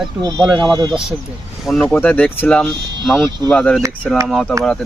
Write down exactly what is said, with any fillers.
একটু বলেন আমাদের দর্শকদের। অন্য কোথায় দেখছিলাম, মামুদপুর বাজারে দেখছিলাম, আওতাপাড়াতে